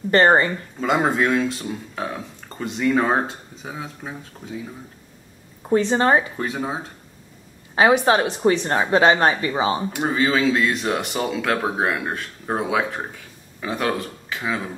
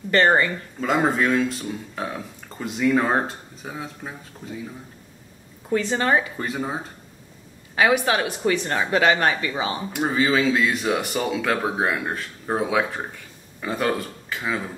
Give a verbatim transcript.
bearing. But I'm reviewing some uh, Cuisinart. Is that how it's pronounced? Cuisinart? Cuisinart? Cuisinart. I always thought it was Cuisinart, but I might be wrong. I'm reviewing these uh, salt and pepper grinders. They're electric. And I thought it was kind of a